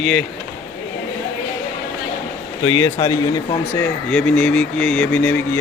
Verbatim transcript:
ये तो ये सारी यूनिफॉर्म्स है, ये भी नेवी की है, ये भी नेवी की है।